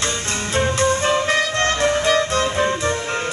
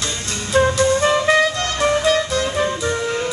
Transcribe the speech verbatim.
(no speech)